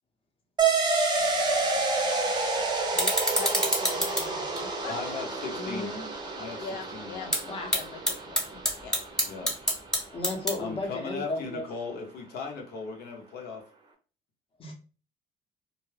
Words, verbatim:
And that's what I'm Rebecca coming after you, Nicole. If we tie Nicole, we're gonna have a playoff.